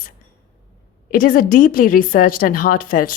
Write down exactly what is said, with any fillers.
It is a deeply researched and heartfelt